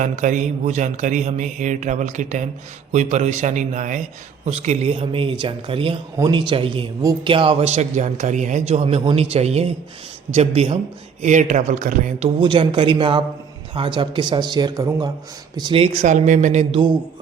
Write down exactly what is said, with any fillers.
जानकारी वो जानकारी हमें एयर ट्रैवल के टाइम कोई परेशानी ना आए, उसके लिए हमें ये जानकारियाँ होनी चाहिए। वो क्या आवश्यक जानकारियाँ हैं जो हमें होनी चाहिए जब भी हम एयर ट्रैवल कर रहे हैं, तो वो जानकारी मैं आप आज आपके साथ शेयर करूँगा। पिछले एक साल में मैंने दो